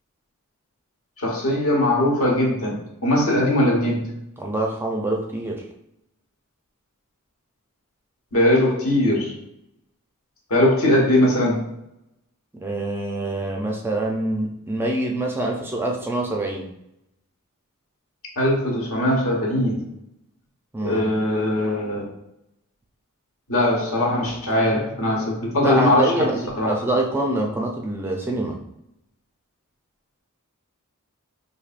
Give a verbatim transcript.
شخصية معروفة جدا. ممثل قديم ولا جديد؟ الله يرحمه بقاله كتير. بقاله كتير. بقاله كتير قد إيه مثلا؟ آه مثلا ميت مثلا ألف وتسعمية وسبعين. ألف وتسعمية وسبعين. مم. أه... لا الصراحة مش عارف، أنا في الفترة دي لا معرفش حد هتلاقيه، أصل الصراحة. ده أيقونة من أيقونات السينما.